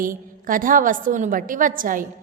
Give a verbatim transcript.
కథా వస్తువును బట్టి వచ్చాయి.